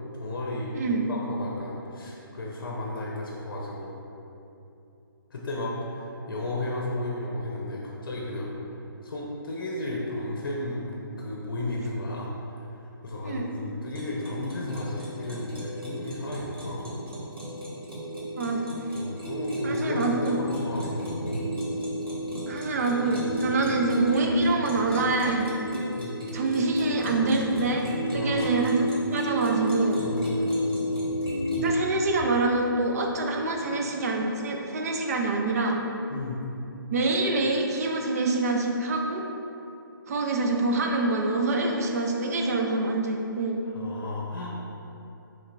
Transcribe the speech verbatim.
그 동아리 음. 협박하고 약간 그래서 사람 만나기가 싶어가지고 그때 막 영어 회화 모임이라고 했는데 갑자기 그냥 손 뜨개질 밤샘 그 모임이 있는 거야. 그래서 아니 그 뜨개질 잘못해서 가지 이랬는데 이게 사람이 없더라고. 맞아. 사실 나도 사실 나도 나는 이제 모임 이런 거 나가야 정신이 안 될 때 뜨개질 한테 빠져가지고 딱 세네 시간 말하면 뭐 어쩌다 한 번 세네 시간 세네 시간이 아니라 매일매일 기본 세네 시간씩 하고 거기서 이제 더 하면 뭐 여섯 일곱 시간씩 뜨개질하면서 앉아있고